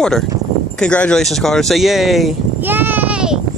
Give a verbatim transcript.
Order. Congratulations, Carter. Say yay. Yay.